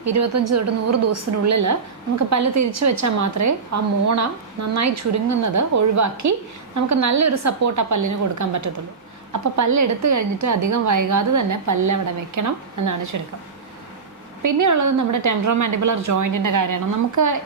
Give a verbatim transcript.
ഇരുപത്തഞ്ച് തൊട്ട് നൂറ് ദിവസത്തിനുള്ളിൽ നമുക്ക് പല്ല് തിരിച്ചു വെച്ചാൽ മാത്രമേ ആ മോണ നന്നായി ചുരുങ്ങുന്നത് ഒഴിവാക്കി നമുക്ക് നല്ലൊരു സപ്പോർട്ട് ആ പല്ലിന് കൊടുക്കാൻ പറ്റത്തുള്ളൂ. അപ്പോൾ പല്ല് എടുത്തു കഴിഞ്ഞിട്ട് അധികം വൈകാതെ തന്നെ പല്ല് അവിടെ വെക്കണം എന്നാണ് ചുരുക്കം. പിന്നെയുള്ളത് നമ്മുടെ ടെമ്പറോ മാൻഡിബുലർ ജോയിൻറ്റിൻ്റെ കാര്യമാണ്. നമുക്ക്